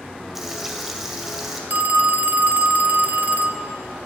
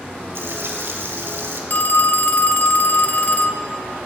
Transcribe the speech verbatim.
(no speech)